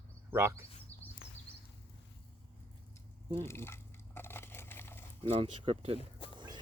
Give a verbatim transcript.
rock. Mm. Non-scripted.